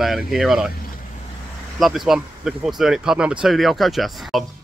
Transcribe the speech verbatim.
man in here, aren't I? Love this one. Looking forward to doing it. Pub number two, the old Coach House.